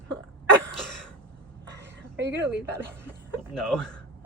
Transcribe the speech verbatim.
Are you gonna leave that in? No.